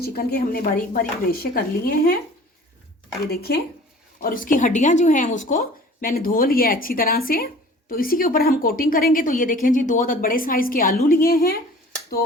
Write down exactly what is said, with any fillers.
Chicken के हमने बारीक बारीक रेशे कर लिए हैं, ये देखें। और उसकी हड्डियां जो हैं उसको मैंने धो लिया है अच्छी तरह से। तो इसी के ऊपर हम कोटिंग करेंगे। तो ये देखें जी, दो अदद बड़े साइज के आलू लिए हैं। तो